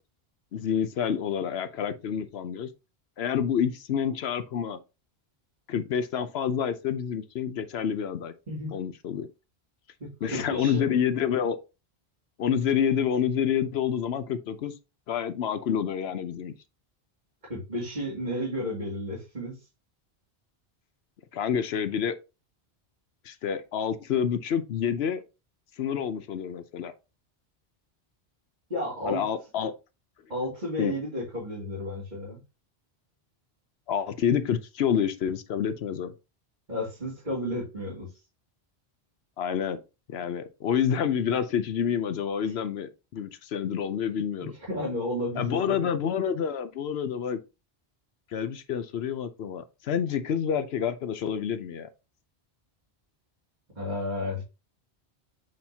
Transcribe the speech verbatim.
zihinsel olarak yani karakterini puanlıyoruz. Eğer bu ikisinin çarpımı kırk beşten fazlaysa bizim için geçerli bir aday olmuş oluyor. Mesela on üzeri yedi ve on üzeri yedi ve on üzeri yedi olduğu zaman kırk dokuz gayet makul oluyor yani bizim için. kırk beşi neye göre belirlediniz? Kanka şöyle biri işte altı buçuk yedi sınır olmuş oluyor mesela. Ya hani alt, alt, altı ve yedi de kabul edilir bence ya. altı yedi kırk iki oluyor işte, biz kabul etmiyoruz o. Ya siz kabul etmiyorsunuz. Aynen yani o yüzden mi biraz seçici miyim acaba, o yüzden mi bir buçuk senedir olmuyor bilmiyorum. Yani olabilir. Ha, bu arada bu arada bu arada bak gelmişken sorayım aklıma. Sence kız ve erkek arkadaş olabilir mi ya? Ee,